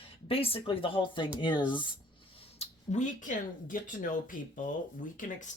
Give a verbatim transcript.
basically the whole thing is we can get to know people, we can extend